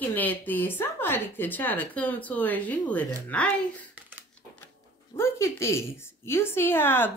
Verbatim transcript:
Looking at this, somebody could try to come towards you with a knife. Look at this. You see how